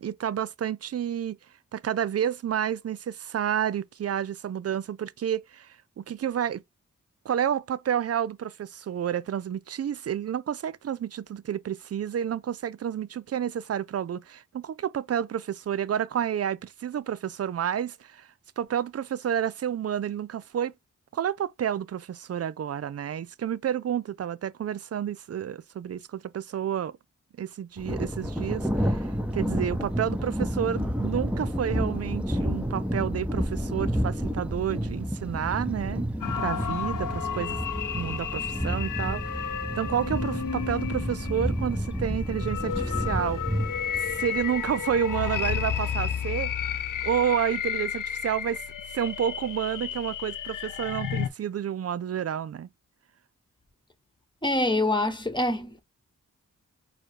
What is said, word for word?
E tá bastante, tá cada vez mais necessário que haja essa mudança, porque o que que vai, qual é o papel real do professor? É transmitir, ele não consegue transmitir tudo que ele precisa, ele não consegue transmitir o que é necessário para o aluno. Então, qual que é o papel do professor? E agora com a A I, precisa o professor mais? Se o papel do professor era ser humano, ele nunca foi. Qual é o papel do professor agora, né? Isso que eu me pergunto. Eu estava até conversando isso, eh, sobre isso com outra pessoa esse dia, esses dias. Quer dizer, o papel do professor nunca foi realmente um papel de professor, de facilitador, de ensinar, né, para a vida, para as coisas no mundo da profissão e tal. Então, qual que é o prof- papel do professor quando se tem a inteligência artificial? Se ele nunca foi humano, agora ele vai passar a ser? Ou a inteligência artificial vai s- ser um pouco humana, que é uma coisa que o professor não tem sido de um modo geral, né? É, eu acho. É,